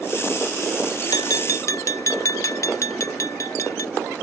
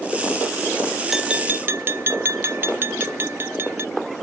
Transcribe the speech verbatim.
(no speech)